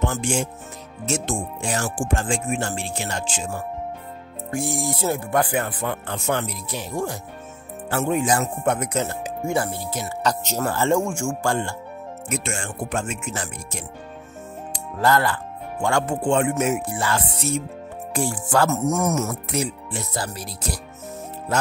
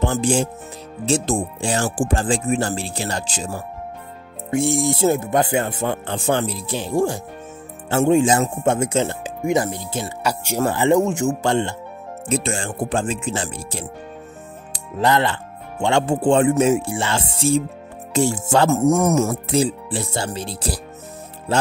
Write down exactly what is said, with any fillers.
comprends bien, Ghetto est en couple avec une américaine actuellement. Puis ici, on ne peut pas faire enfant, enfant américain. Ouais. En gros, il est en couple avec un, une américaine actuellement. À l'heure où je vous parle là, Ghetto est en couple avec une américaine. Là, là, voilà pourquoi lui-même, il affirme qu'il va nous montrer les Américains.